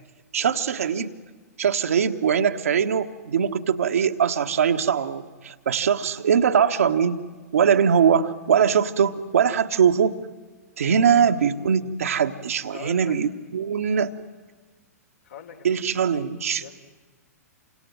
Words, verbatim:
شخص غريب شخص غريب وعينك في عينه دي ممكن تبقى ايه اصعب صعيب صعب. بس شخص انت ما تعرفش هو مين ولا مين هو ولا شفته ولا هتشوفه، هنا بيكون التحدي شويه، هنا بيكون التشالنج.